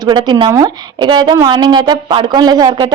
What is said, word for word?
కూడా తిన్నాము. ఇక్కడైతే మార్నింగ్ అయితే పడుకొని లేసేసరికి